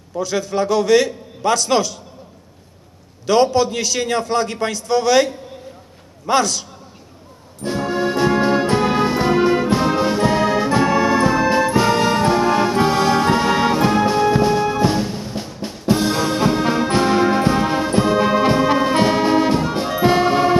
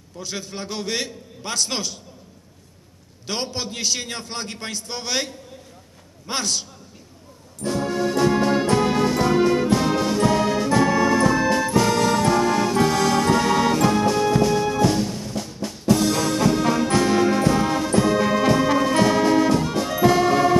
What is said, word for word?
Poszedł flagowy. Baczność. Do podniesienia flagi państwowej. Marsz!